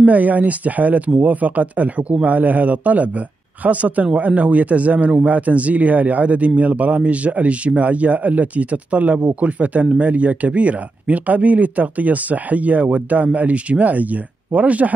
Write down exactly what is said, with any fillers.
ما يعني استحالة موافقة الحكومة على هذا الطلب، خاصة وأنه يتزامن مع تنزيلها لعدد من البرامج الاجتماعية التي تتطلب كلفة مالية كبيرة من قبيل التغطية الصحية والدعم الاجتماعي. ورجح